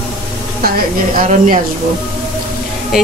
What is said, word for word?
আর আর নিয়ে আসবো।